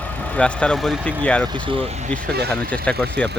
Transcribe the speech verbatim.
রাস্তার অপোজিটে গিয়ে আরও কিছু দৃশ্য দেখানোর চেষ্টা করছি আপনাদের।